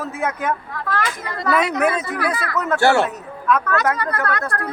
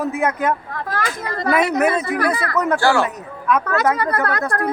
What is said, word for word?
दिया क्या? नहीं, मेरे जिले से कोई मतलब नहीं है। आपको बैंक में जबरदस्ती